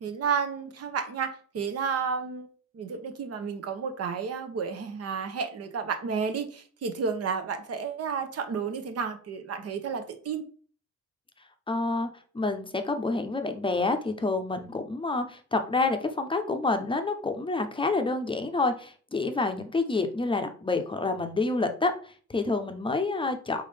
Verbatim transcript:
Thế là theo bạn nha, thế là ví dụ như khi mà mình có một cái, a, buổi h hà hẹn với cả bạn bè đi, thì thường là bạn sẽ, a, chọn đồ như thế nào để bạn thấy thật là tự tin? Ờ, mình sẽ có buổi hẹn với bạn bè á, thì thường mình cũng, ơ thật ra là cái phong cách của mình á, nó cũng là khá là đơn giản thôi, chỉ vào những cái dịp như là đặc biệt hoặc là mình đi du lịch á, thì thường mình mới, ơ, chọn